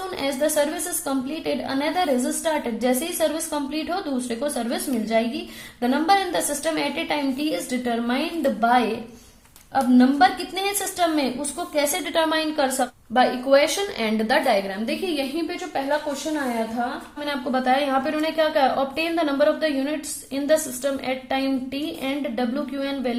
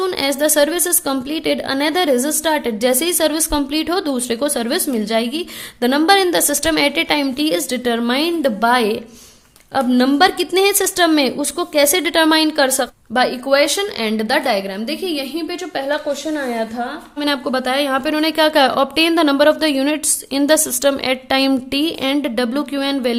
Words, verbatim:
soon as the service is completed, another is started. जैसे ही service complete हो दूसरे को सर्विस मिल जाएगी. The number in the system at a time t is determined by. अब number कितने हैं system में उसको कैसे डिटरमाइन कर सकते? By equation and the diagram. देखिए यहीं पे जो पहला क्वेश्चन आया था मैंने आपको बताया, यहाँ पे उन्होंने क्या कहा, obtain the number of the units in the system at time T and W Q N value